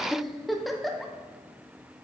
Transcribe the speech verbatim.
(no speech)